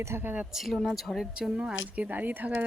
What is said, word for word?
থাকা যাচ্ছিল না ঝড়ের জন্য, আজকে দাঁড়িয়ে থাকা